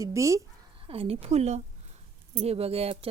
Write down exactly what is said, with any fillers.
बी आणि फुलं. हे बघा